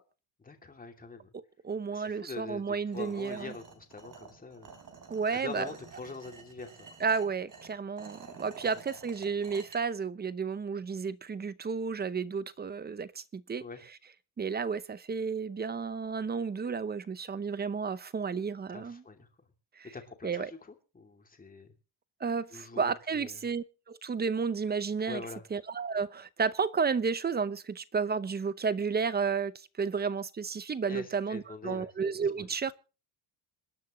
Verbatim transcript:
D'accord, ah oui quand même. Au au Ah moins c'est le fou de soir, au de de moins une pouvoir demi heure. relire constamment comme ça, heu. Ça Ouais, doit bah vraiment te plonger dans un univers, quoi. Ah ouais, clairement. Bah puis après, c'est que j'ai eu mes phases où il y a des moments où je lisais plus du tout, j'avais d'autres, heu, activités. Ouais. Mais là, ouais, ça fait bien un an ou deux là, ouais, je me suis remis vraiment à fond à lire, À heu fond à lire, quoi. Et tu apprends plein de et choses, ouais. du coup? Ou c'est Heu, bah toujours après, vu que très, heu c'est surtout des mondes imaginaires Ouais, et voilà. cetera, heu, tu apprends quand même des choses, hein, parce que tu peux avoir du vocabulaire, heu, qui peut être vraiment spécifique, bah, Eh, c'est ce que notamment j'allais demander, dans ouais, le The effectivement, du coup. Witcher.